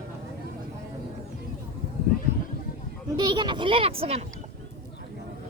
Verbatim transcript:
এইখানে ফেলে রাখছো কেন?